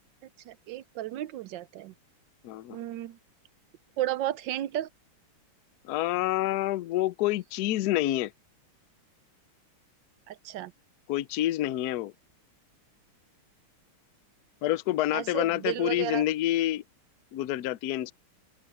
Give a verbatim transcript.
अच्छा, एक पल में टूट जाता है। हाँ हाँ। हम्म, थोड़ा बहुत हिंट। आ, वो कोई चीज नहीं है। अच्छा। कोई चीज नहीं है वो। पर उसको बनाते ऐसे बनाते दिल पूरी वगैरह। जिंदगी गुजर जाती है इंसान।